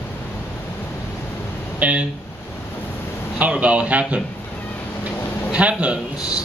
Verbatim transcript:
And how about Happen? Happens